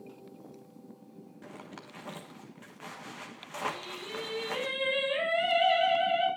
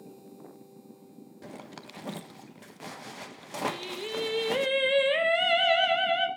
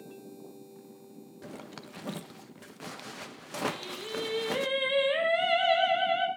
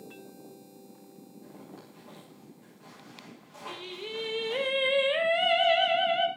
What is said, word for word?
(no speech)